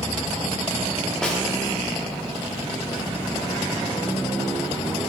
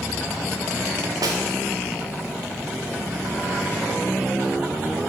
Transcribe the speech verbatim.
(no speech)